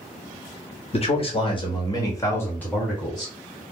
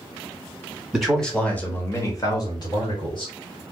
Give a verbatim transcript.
The choice lies among many thousands of articles.